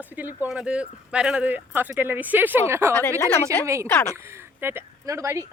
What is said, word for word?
ഹോസ്പിറ്റലിൽ പോണത് വരണത് ഹോസ്പിറ്റലിലെ വിശേഷങ്ങൾ കാണാം. എന്നോട് വഴി